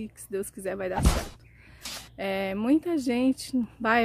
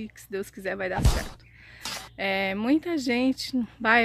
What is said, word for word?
que se Deus quiser vai dar certo. É, muita gente vai